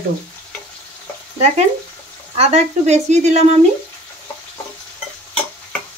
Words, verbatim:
দেখেন আদা একটু বেশি দিলাম আমি।